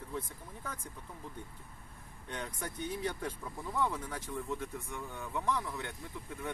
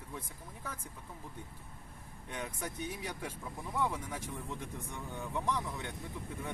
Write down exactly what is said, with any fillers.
підводяться комунікації, потім будинки. Кстати, їм я теж пропонував, вони почали вводити в оману, говорять, ми тут підведемо